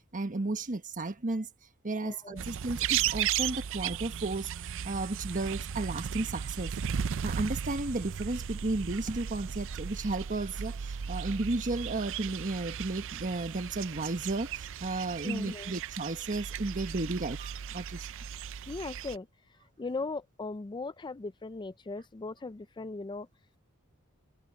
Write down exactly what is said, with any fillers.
and emotional excitements, whereas consistency is often the quieter force uh, which builds a lasting success. Now, understanding the difference between these two concepts, which help us uh, uh, individual uh, to, ma- uh, to make uh, themselves wiser uh, in making their choices in their daily life. What you say? Yeah, same. You know, um, both have different natures, both have different, you know,